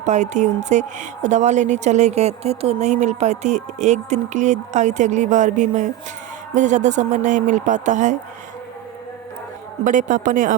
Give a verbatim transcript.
पाई थी उनसे, दवा लेने चले गए थे तो नहीं मिल पाई थी। एक दिन के लिए आई थी, अगली बार भी मैं मुझे ज़्यादा समय नहीं मिल पाता है। बड़े पापा ने